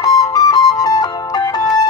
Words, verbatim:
(no speech)